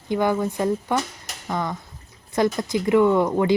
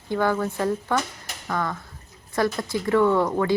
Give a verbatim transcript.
ಇವಾಗ ಒಂದು ಸ್ವಲ್ಪ ಸ್ವಲ್ಪ ಚಿಗುರು ಒಡಿ